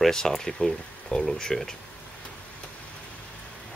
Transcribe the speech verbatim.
Press Hartlepool polo shirt.